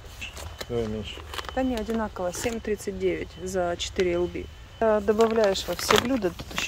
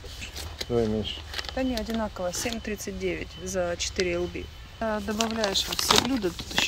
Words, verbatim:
Давай меньше. Да не, одинаково. семь тридцать девять за четыре эл би. Добавляешь во все блюда, тут еще